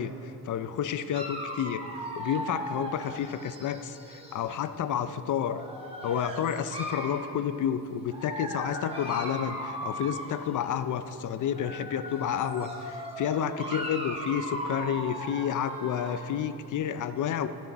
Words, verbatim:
فما بيخشش فيها ضوء كتير، وبينفع كوجبة خفيفة كسناكس أو حتى مع الفطار. هو يعتبر أساسي في رمضان في كل البيوت، وبيتاكل سواء عايز تاكله مع لبن أو في ناس بتاكله مع قهوة. في السعودية بيحب ياكلوه مع قهوة. في أنواع كتير منه، في سكري، في عجوة، في كتير أنواع.